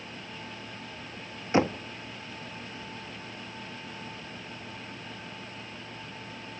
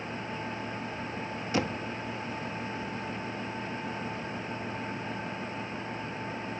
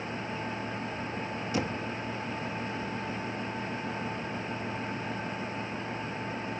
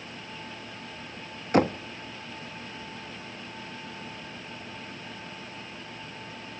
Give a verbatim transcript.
(no speech)